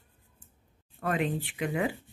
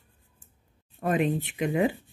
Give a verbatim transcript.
orange color.